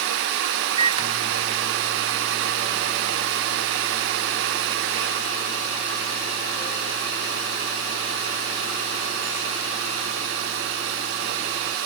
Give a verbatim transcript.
(no speech)